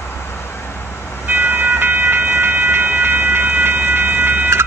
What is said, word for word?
(no speech)